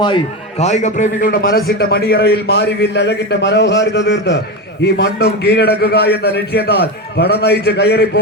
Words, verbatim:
കായിക പ്രേമികളുടെ മനസ്സിന്റെ മണിയറയിൽ മാരിവിൽ അഴകിന്റെ മനോഹാരിത തീർത്ത് ഈ മണ്ണും കീഴടക്കുക എന്ന ലക്ഷ്യത്താൽ പട നയിച്ച് കയറിപ്പോ